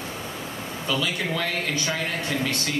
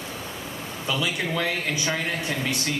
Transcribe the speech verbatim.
The Lincoln Way in China can be seen